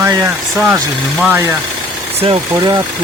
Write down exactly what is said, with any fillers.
Немає, сажі немає, все в порядку.